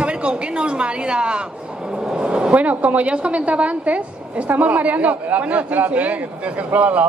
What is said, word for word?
A ver con qué nos marida. Bueno, como ya os comentaba antes, estamos bueno, mareando. Espera, espera, bueno, espérate, sí, sí. Que tú tienes que probarla.